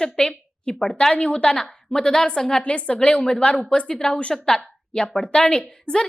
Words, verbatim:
शकते। ही पडताळणी होताना मतदारसंघातले सगळे उमेदवार उपस्थित राहू शकतात। या पडताळणीत जर